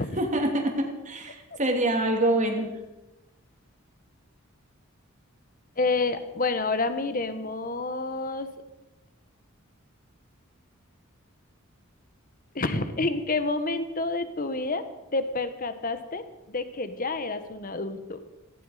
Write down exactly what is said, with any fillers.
Sería algo bueno. Eh, bueno, ahora miremos en qué momento de tu vida te percataste de que ya eras un adulto.